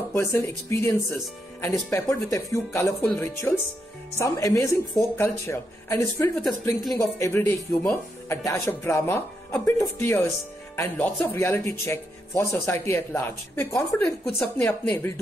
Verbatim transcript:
personal experiences and is peppered with a few colorful rituals, some amazing folk culture, and is filled with a sprinkling of everyday humor, a dash of drama, a bit of tears, and lots of reality check for society at large. We're confident Kuch Sapne Apne will do